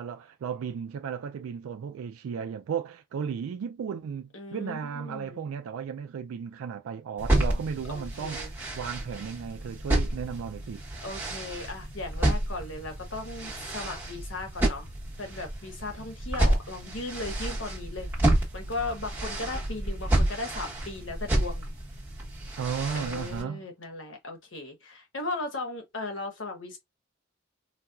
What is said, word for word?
เราเราบินใช่ไหมเราก็จะบินโซนพวกเอเชียอย่างพวกเกาหลีญี่ปุ่นอืเวียดนามอะไรพวกเนี้ยแต่ว่ายังไม่เคยบินขนาดไปออสเราก็ไม่รู้ว่ามันต้องวางแผนยังไงเธอช่วยแนะนำเราหน่อยสิโอเคอ่ะอย่างแรกก่อนเลยเราก็ต้องสมัครวีซ่าก่อนเนาะเป็นแบบวีซ่าท่องเที่ยวลองยื่นเลยยื่นตอนนี้เลยมันก็บางคนก็ได้ปีหนึ่งบางคนก็ได้สามปีแล้วแต่ดวงอ๋อเออ่าฮะอนั่นแหละโอเคแล้วพอเราจองเออเราสมัครวี